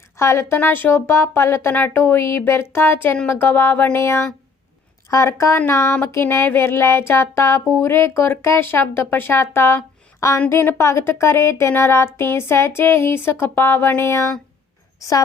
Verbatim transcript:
ਹਲਤਨਾ ਸ਼ੋਭਾ ਪਲਤਨਾ ਢੋਈ, ਬਿਰਥਾ ਜਨਮ ਗਵਾਵਣਿਆ। ਹਰ ਕਾ ਨਾਮ ਕਿਨੈ ਵਿਰਲੈ ਜਾਤਾ, ਪੂਰੇ ਗੁਰ ਕੈ ਸ਼ਬਦ ਪਛਾਤਾ। ਆਨ ਦਿਨ ਭਗਤ ਕਰੇ ਦਿਨ ਰਾਤੀ, ਸਹਿਜੇ ਹੀ ਸੁਖ ਪਾਵਣਿਆ।